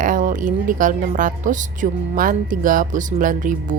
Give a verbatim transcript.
L ini dikali enam ratus cuman tiga puluh sembilan ribu.